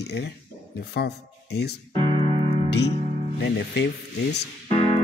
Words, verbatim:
A, the fourth is D, then the fifth is